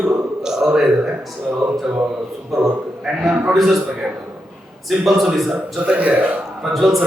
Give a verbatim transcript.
ಅವರೇ ಇದ್ದಾರೆ. ಸೊ ಅವರು ಸೂಪರ್ ವರ್ಕ್ ಅಂಡ್ ಪ್ರೊಡ್ಯೂಸರ್ಸ್ ಬಗ್ಗೆ ಸಿಂಪಲ್ ಸುನಿ ಸರ್ ಜೊತೆಗೆ ಪ್ರಜ್ವಲ್ ಸರ್